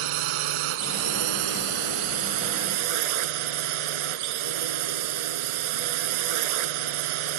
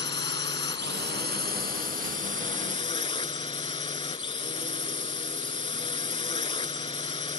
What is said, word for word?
(no speech)